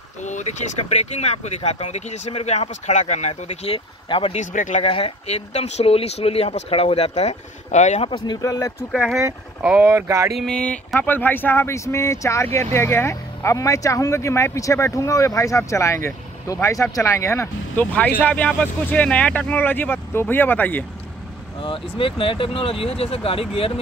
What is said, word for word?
तो देखिए इसका ब्रेकिंग मैं आपको दिखाता हूँ। देखिए जैसे मेरे को यहाँ पर खड़ा करना है तो देखिए यहाँ पर डिस्क ब्रेक लगा है, एकदम स्लोली स्लोली यहाँ पर खड़ा हो जाता है। यहाँ पर न्यूट्रल लग चुका है और गाड़ी में यहाँ पर भाई साहब इसमें चार गियर दिया गया है। अब मैं चाहूँगा कि मैं पीछे बैठूंगा और ये भाई साहब चलाएंगे, तो भाई साहब चलाएंगे है ना। तो भाई साहब यहाँ पर कुछ नया टेक्नोलॉजी तो भैया बताइए। इसमें एक नया टेक्नोलॉजी है, जैसे गाड़ी गियर में